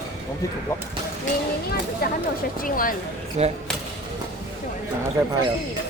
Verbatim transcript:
我们去吐了。你你另外只讲还没有学今晚。对。哪个在拍啊？